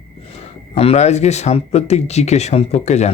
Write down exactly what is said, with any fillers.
আমরা আজকে সাম্প্রতিক জিকে সম্পর্কে জানব।